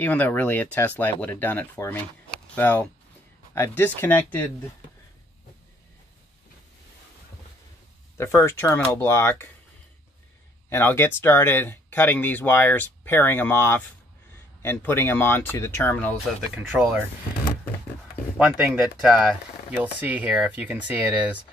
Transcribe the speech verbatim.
even though really a test light would have done it for me. So I've disconnected the first terminal block, and I'll get started cutting these wires, pairing them off, and putting them onto the terminals of the controller. One thing that uh, you'll see here, if you can see it, is